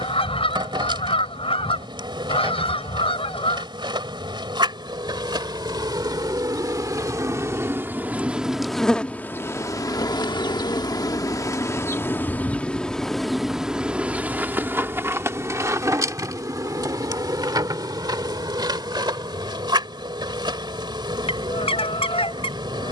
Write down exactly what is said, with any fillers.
(no speech)